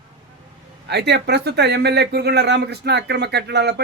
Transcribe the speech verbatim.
అయితే ప్రస్తుత ఎమ్మెల్యే కురుగుండ్ల రామకృష్ణ అక్రమ కట్టడాలపై